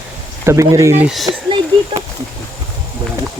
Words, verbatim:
Tabing release. Slide dito.